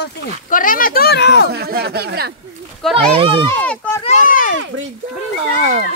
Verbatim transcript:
¡Corre, Maturo! ¡Corre! ¡Corre! ¡Corre! ¡Brinca!